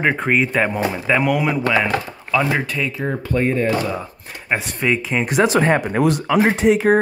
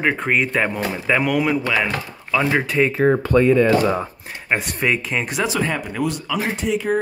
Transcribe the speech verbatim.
to create that moment. That moment when Undertaker played as, uh, as fake Kane. Because that's what happened. It was Undertaker